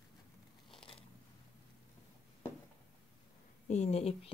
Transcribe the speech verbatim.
iğne iple